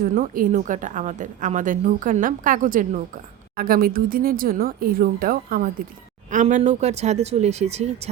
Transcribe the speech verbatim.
জন্য এই নৌকাটা আমাদের আমাদের নৌকার নাম কাগজের নৌকা। আগামী দুই দিনের জন্য এই রুমটাও আমাদেরই। আমরা নৌকার ছাদে চলে এসেছি।